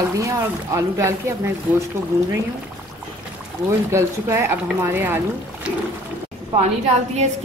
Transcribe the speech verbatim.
डाल दिए और आलू डाल के अब मैं गोश्त को भून रही हूँ। गोश्त गल चुका है, अब हमारे आलू, पानी डाल दिए इसके